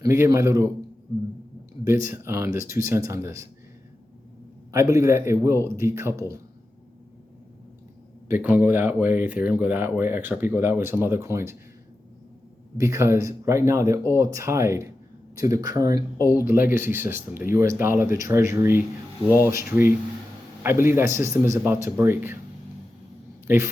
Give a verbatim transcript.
let me give my little bit on this, two cents on this. I believe that it will decouple. Bitcoin go that way, Ethereum go that way, X R P go that way, some other coins. Because right now they're all tied to the current old legacy system, the U S dollar, the Treasury, Wall Street. I believe that system is about to break. They